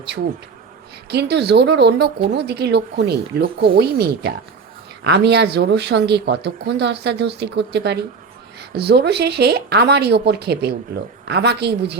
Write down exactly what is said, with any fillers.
ছুট, কিন্তু জোরোর অন্য কোনো দিকে লক্ষ্য নেই, লক্ষ্য ওই মেয়েটা। আমি আর জোরোর সঙ্গে কতক্ষণ ধস্তাধস্তি করতে পারি? জোরো শেষে আমারই ওপর খেপে উঠল, আমাকেই বুঝি